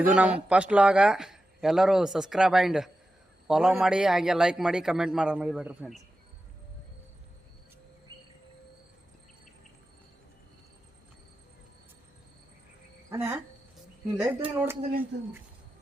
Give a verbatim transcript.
ಇದು ನಮ್ಮ ಫಸ್ಟ್ ವ್ಲಾಗ. ಎಲ್ಲರೂ ಸಬ್ಸ್ಕ್ರೈಬ್ ಆ್ಯಂಡ್ ಫಾಲೋ ಮಾಡಿ, ಹಾಗೆ ಲೈಕ್ ಮಾಡಿ, ಕಮೆಂಟ್ ಮಾಡೋದು ಮರಿಬೇಡ್ರಿ ಫ್ರೆಂಡ್ಸ್. ಅಣ್ಣ ನೀನು ಲೈವ್ ನೋಡ್ತಿದ್ದಿಲ್ಲ